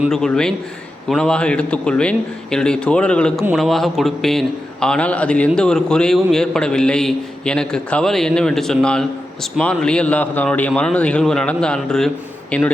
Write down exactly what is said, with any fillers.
உண்டு கொள்வேன், உணவாக எடுத்துக்கொள்வேன், என்னுடைய தோழர்களுக்கும் உணவாக கொடுப்பேன். ஆனால் அதில் எந்த ஒரு குறைவும் ஏற்படவில்லை. எனக்கு கவலை என்னவென்று சொன்னால், உஸ்மான் ரலியல்லாஹு அன்ஹுடைய மரண நிகழ்வு நடந்த அன்று என்னுடைய